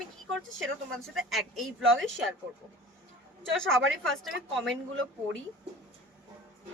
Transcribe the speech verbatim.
আমি কি করছি সেটা তোমাদের সাথে এই ব্লগে শেয়ার করবো। চলো সবারই ফার্স্ট আমি কমেন্ট গুলো পড়ি।